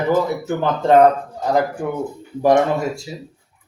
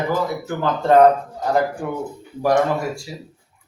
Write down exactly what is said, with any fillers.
একটু মাত্রা আর একটু বাড়ানো হয়েছে।